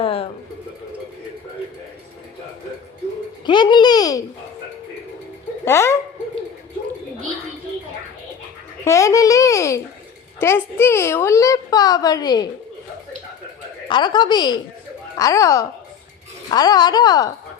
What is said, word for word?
কে নিলি? হ্যাঁ খেয়ে নিলি? টেস্টি? ওলে বাবা রে, আরো খাবি? আরো আরো আরো